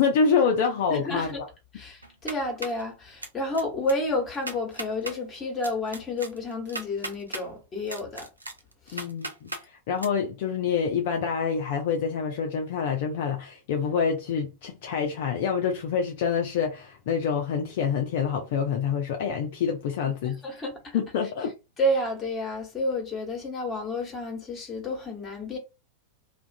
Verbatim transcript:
那就是我觉得好快吧。对呀、啊、对呀、啊，然后我也有看过朋友就是 P 的完全都不像自己的那种，也有的。嗯，然后就是你也一般大家也还会在下面说真漂亮真漂亮，也不会去拆穿，要么就除非是真的是那种很铁很铁的好朋友，可能才会说哎呀你 P 的不像自己。对呀、啊、对呀、啊，所以我觉得现在网络上其实都很难辨